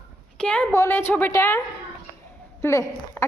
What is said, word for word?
ક્યાં બોલે છો બેટા? લે